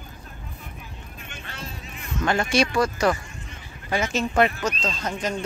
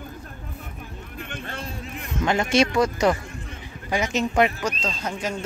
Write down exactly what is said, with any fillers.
Malaki po to. Malaking park po to. Hanggang